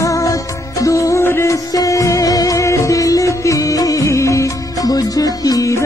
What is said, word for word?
दूर से दिल की बुझती